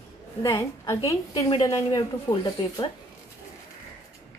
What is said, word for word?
Then again till middle line we have to fold the paper.